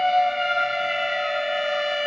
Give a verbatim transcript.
(no speech)